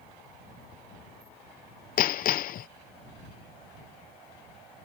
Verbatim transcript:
(no speech)